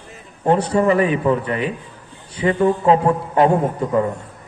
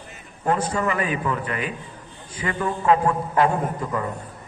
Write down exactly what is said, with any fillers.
অনুষ্ঠানমালা এই পর্যায়ে শ্বেত কপট অবমুক্তকরণ।